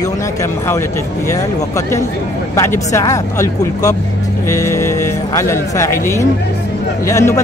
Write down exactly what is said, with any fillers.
هناك محاولة اغتيال وقتل. بعد بساعات ألقوا القبض على الفاعلين لأنه